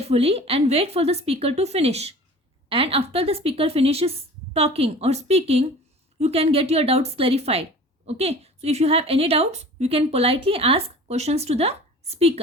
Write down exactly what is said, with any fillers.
fully and wait for the speaker to finish. And after the speaker finishes talking or speaking, you can get your doubts clarified. Okay, so if you have any doubts, you can politely ask questions to the speaker.